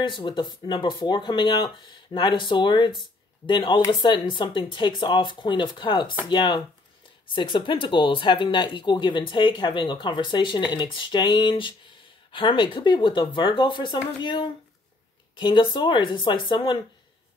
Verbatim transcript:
with the number four coming out, Knight of Swords, then all of a sudden something takes off, Queen of Cups. Yeah. Six of Pentacles, having that equal give and take, having a conversation and exchange. Hermit could be with a Virgo for some of you. King of Swords. It's like someone,